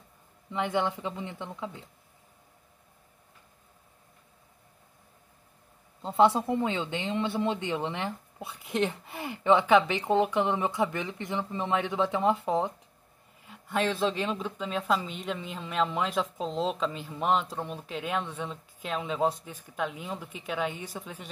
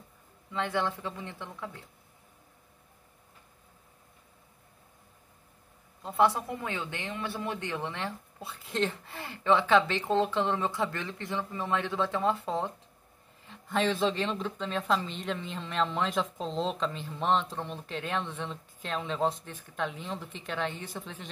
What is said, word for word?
mas ela fica bonita no cabelo. Não façam como eu, deem umas modelo, né? Porque eu acabei colocando no meu cabelo e pedindo pro meu marido bater uma foto. Aí eu joguei no grupo da minha família, minha, minha mãe já ficou louca, minha irmã, todo mundo querendo, dizendo que é um negócio desse que tá lindo, o que que era isso. Eu falei assim,